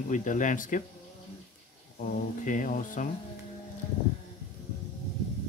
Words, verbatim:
with the landscape. Okay, awesome.